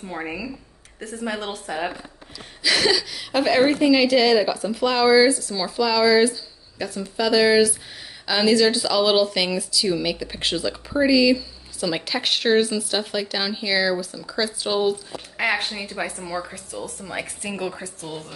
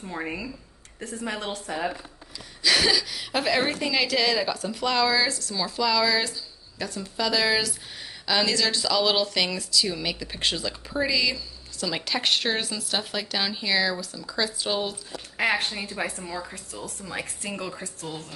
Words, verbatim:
morning. This is my little setup of everything I did. I got some flowers, some more flowers, got some feathers. Um, these are just all little things to make the pictures look pretty. Some like textures and stuff like down here with some crystals. I actually need to buy some more crystals, some like single crystals.